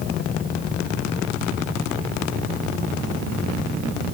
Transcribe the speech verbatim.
(no speech)